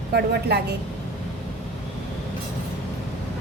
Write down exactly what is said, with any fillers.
कडवट लागेल.